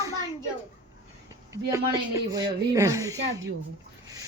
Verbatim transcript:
બનજો બે મને નહીં હોય બે મને ચા દયો